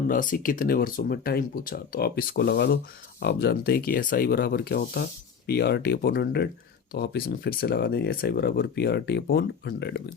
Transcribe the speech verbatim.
राशि कितने वर्षों में, टाइम पूछा, तो आप इसको लगा दो। आप जानते हैं कि एस आई बराबर क्या होता है, P R T upon hundred, तो आप इसमें फिर से लगा देंगे एस आई बराबर P R T upon hundred में।